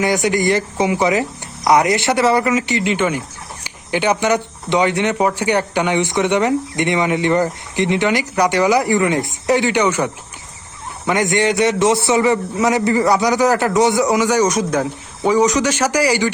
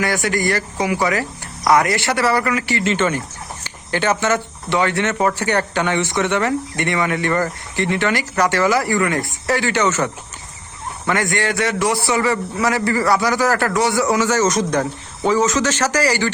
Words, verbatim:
Acid ইয়ে কম করে। আর এর সাথে ব্যবহার করেন কিডনি টনিক, এটা আপনারা দশ দিনের পর থেকে এক টানা ইউজ করে যাবেন। দিনই মানে লিভার কিডনি টনিক, রাতেবেলা ইউরোনিক্স, এই দুইটা ঔষধ। মানে যে যে ডোজ চলবে, মানে আপনারা তো একটা ডোজ অনুযায়ী ওষুধ দেন, ওই ওষুধের সাথে এই দুইটা